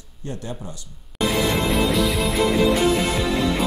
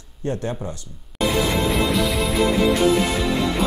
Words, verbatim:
e até a próxima.